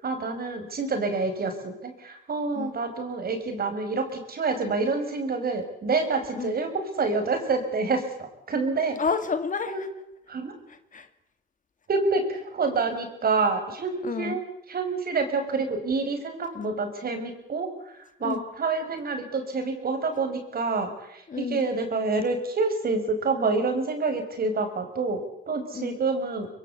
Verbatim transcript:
아 나는 진짜 내가 애기였을 때 '어 음. 나도 애기 낳으면 이렇게 키워야지.' 막 이런 생각을 내가 진짜 음. 일곱 살 여덟 살 때 했어. 근데 어 정말? 근데 크고 나니까 음. 현실, 현실의 벽 그리고 일이 생각보다 재밌고 음. 막 사회생활이 또 재밌고 하다 보니까 음. '이게 내가 애를 키울 수 있을까?' 막 이런 생각이 들다가도 또 음. 지금은